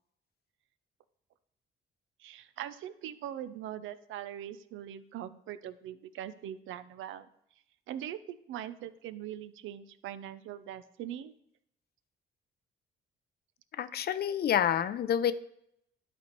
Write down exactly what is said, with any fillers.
I've seen people with modest salaries who live comfortably because they plan well. And do you think mindset can really change financial destiny? Actually, yeah, the way